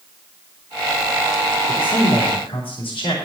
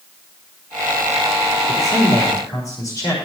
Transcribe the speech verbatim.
The same way, Constance Chen